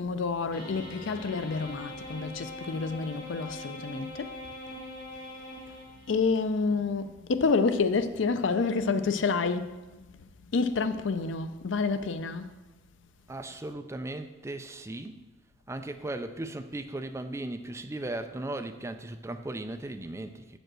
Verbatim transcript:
pomodoro, le, più che altro le erbe aromatiche, un bel cespuglio di rosmarino, quello assolutamente. E, e poi volevo chiederti una cosa, perché so che tu ce l'hai. Il trampolino vale la pena? Assolutamente sì. Anche quello, più sono piccoli i bambini, più si divertono, li pianti sul trampolino e te li dimentichi.